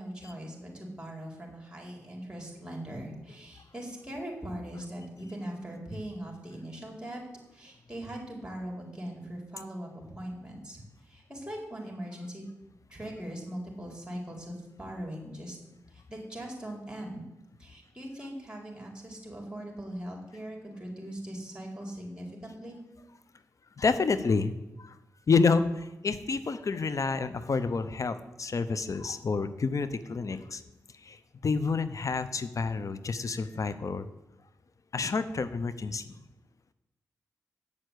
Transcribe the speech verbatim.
no choice but to borrow from a high interest lender. The scary part is that even after paying off the initial debt, they had to borrow again for follow up appointments. It's like one emergency triggers multiple cycles of borrowing just that just don't end. Do you think having access to affordable healthcare could reduce this cycle significantly? Definitely. You know, if people could rely on affordable health services or community clinics, they wouldn't have to borrow just to survive or a short term emergency.